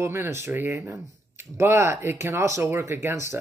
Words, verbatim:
ministry, amen. But it can also work against us.